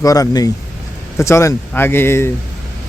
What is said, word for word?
করার নেই। তো চলেন আগে